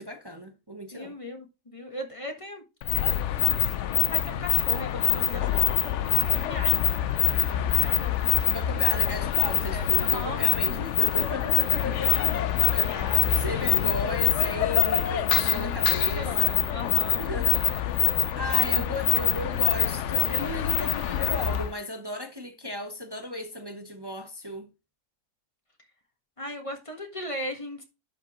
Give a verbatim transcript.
bacana. Vou mentir, não. Viu, viu? Eu, eu tenho... Vai ter um cachorro, né? Uma copiada, que é de pau, vocês desculpem, obviamente. Sem vergonha, sem passou na cabeça. Ah, eu, eu, eu gosto. Eu não ligo muito pro primeiro álbum, mas eu adoro aquele Kelsey, adoro o Ex também do Divórcio. Ah, eu gosto tanto de Legends.